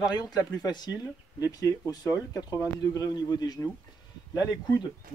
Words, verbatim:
Variante la plus facile, les pieds au sol, quatre-vingt-dix degrés au niveau des genoux. Là, les coudes